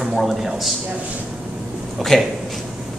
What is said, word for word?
from Moreland Hills. Yep. Okay.